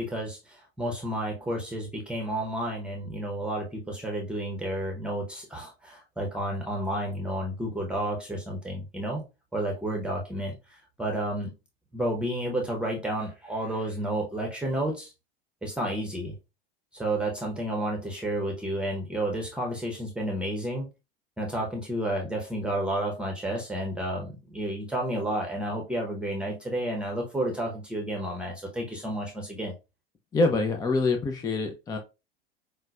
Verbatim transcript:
because most of my courses became online, and you know a lot of people started doing their notes like on online, you know on Google Docs or something, you know or like Word document. But um bro, being able to write down all those note lecture notes, it's not easy. So that's something I wanted to share with you. And yo, this conversation's been amazing. You know talking to you, uh, definitely got a lot off my chest, and um you, you taught me a lot, and I hope you have a great night today, and I look forward to talking to you again, my man. So thank you so much once again. Yeah, buddy. I really appreciate it. Uh,